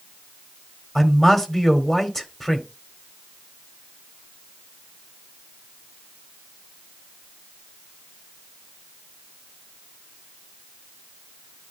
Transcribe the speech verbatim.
I must be a white prince.